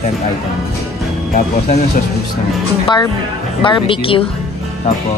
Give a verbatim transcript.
tenth item. Tapos, ano yung sauce boost naman? Bar barbecue. Tapos,